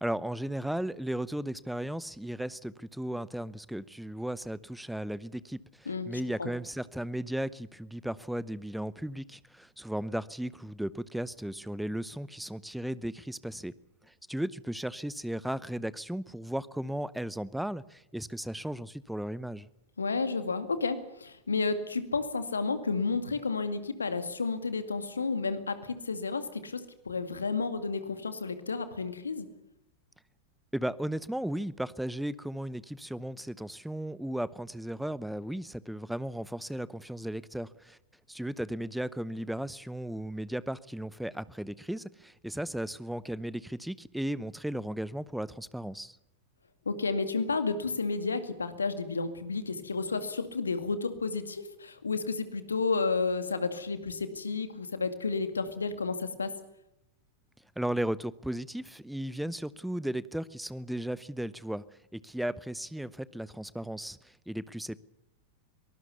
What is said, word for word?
Alors, en général, les retours d'expérience, ils restent plutôt internes parce que tu vois, ça touche à la vie d'équipe. Mmh, Mais je il y a quand même comprends. certains médias qui publient parfois des bilans publics sous forme d'articles ou de podcasts sur les leçons qui sont tirées des crises passées. Si tu veux, tu peux chercher ces rares rédactions pour voir comment elles en parlent et ce que ça change ensuite pour leur image. Ouais, je vois, OK. Mais, heu, tu penses sincèrement que montrer comment une équipe elle a surmonté des tensions ou même appris de ses erreurs, c'est quelque chose qui pourrait vraiment redonner confiance au lecteur après une crise? Eh bah, honnêtement, oui, partager comment une équipe surmonte ses tensions ou apprendre ses erreurs, bah oui, ça peut vraiment renforcer la confiance des lecteurs. Si tu veux, tu as des médias comme Libération ou Mediapart qui l'ont fait après des crises, et ça, ça a souvent calmé les critiques et montré leur engagement pour la transparence. OK, mais tu me parles de tous ces médias qui partagent des bilans publics. Est-ce qu'ils reçoivent surtout des retours positifs? Ou est-ce que c'est plutôt, heu, ça va toucher les plus sceptiques ou ça va être que les lecteurs fidèles? Comment ça se passe? Alors les retours positifs, ils viennent surtout des lecteurs qui sont déjà fidèles, tu vois, et qui apprécient en fait la transparence. Et les plus